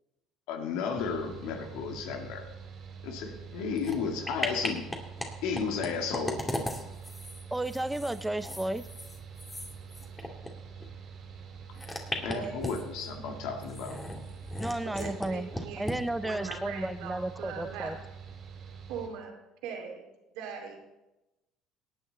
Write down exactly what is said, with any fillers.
another medical examiner and said, hey, he was high as an eagle's asshole. Oh, you're talking about George Floyd? Man, what was I'm talking about? No, no, it's funny. I didn't know there was one like medical report. Puma, K, Daddy.